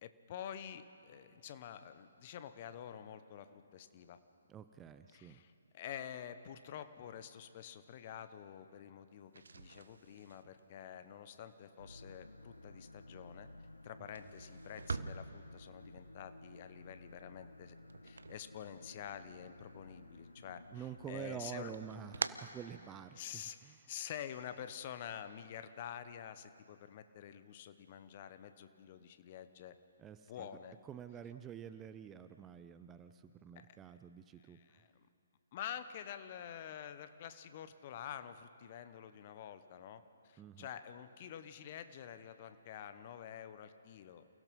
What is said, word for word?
E poi, eh, insomma, diciamo che adoro molto la frutta estiva. Okay, sì. E purtroppo resto spesso fregato per il motivo che ti dicevo prima, perché nonostante fosse frutta di stagione, tra parentesi i prezzi della frutta sono diventati a livelli veramente s esponenziali e improponibili, cioè, Non come ehm, se l'oro, ma da quelle parti. s sei una persona miliardaria se ti puoi permettere il lusso di mangiare mezzo chilo di ciliegie Eh sì, è co è buone. come andare in gioielleria ormai, andare al supermercato, dici tu. Ehm, ma anche dal dal classico ortolano, fruttivendolo di una volta, no, Mh-mh. cioè un chilo di ciliegie era arrivato anche a nove euro € al chilo.